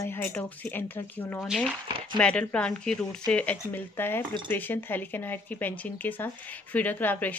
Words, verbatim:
Hydroxy anthraquinone है, medal plant की root से मिलता है। प्रिपरेशन थैलिक एनाहाइड की बेंजीन के साथ फीडर क्राफ्ट